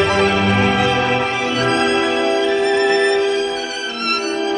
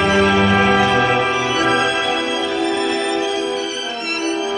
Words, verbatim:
(no speech)